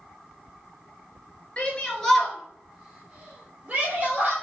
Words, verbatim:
Leave me alone! Leave me alone!